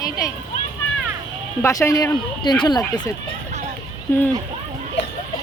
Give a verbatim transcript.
এইটাই বাসায় নিয়ে এখন টেনশন লাগতেছে হুম